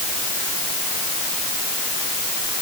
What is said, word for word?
(no speech)